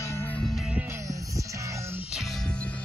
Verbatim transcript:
(no speech)